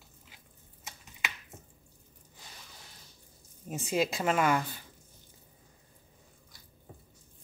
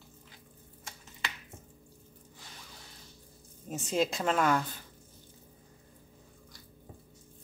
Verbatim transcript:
You can see it coming off.